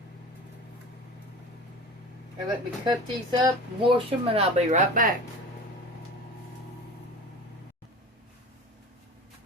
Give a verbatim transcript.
And let me cut these up, wash them, and I'll be right back.